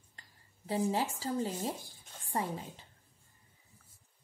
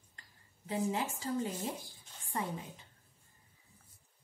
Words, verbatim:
Then next हम लेंगे cyanide.